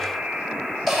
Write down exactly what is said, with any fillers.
(no speech)